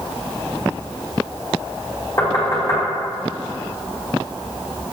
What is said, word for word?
(no speech)